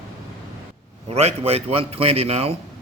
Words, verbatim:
All right, we're at one twenty now.